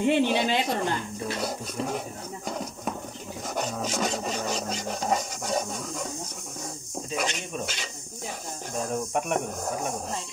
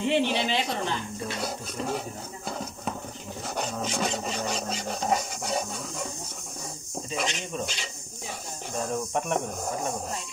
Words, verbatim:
Ini nilai mereka kena. Jadi ini bro, baru empat lagu, empat lagu.